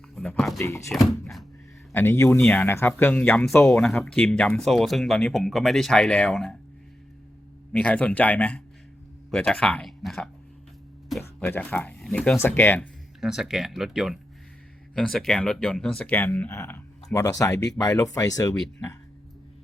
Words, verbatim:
คุณภาพดีเชียวนะอันนี้ยูเนียนะครับเครื่องย้ำโซ่นะครับครีมย้ำโซ่ซึ่งตอนนี้ผมก็ไม่ได้ใช้แล้วนะมีใครสนใจไหมเผื่อจะขายนะครับเผื่อจะขายอันนี้เครื่องสแกนเครื่องสแกนรถยนต์เครื่องสแกนรถยนต์เครื่องสแกนอ่ามอเตอร์ไซค์บิ๊กไบค์รถไฟเซอร์วิสนะ